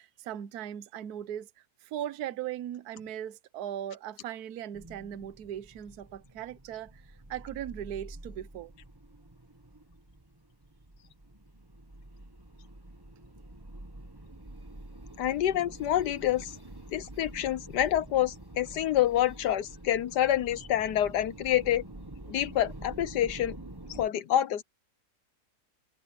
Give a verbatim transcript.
Sometimes I notice foreshadowing I missed, or I finally understand the motivations of a character I couldn't relate to before. And even small details, descriptions, metaphors, a single word choice can suddenly stand out and create a deeper appreciation for the author.